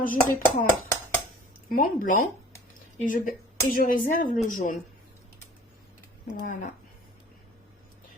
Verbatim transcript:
Je vais prendre mon blanc et je, et je réserve le jaune. Voilà.